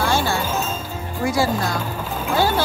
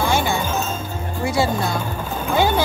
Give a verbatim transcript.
I know. We didn't know. Wait a minute.